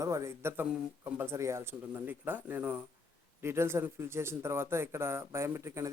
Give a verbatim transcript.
వారి ఇద్దరితో కంపల్సరీ వేయాల్సి ఉంటుందండి. ఇక్కడ నేను డీటెయిల్స్ అని ఫిల్ చేసిన తర్వాత ఇక్కడ బయోమెట్రిక్ అనేది